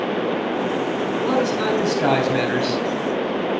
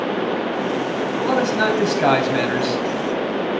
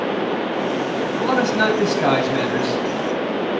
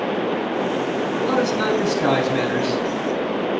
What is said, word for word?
Let us not disguise matters.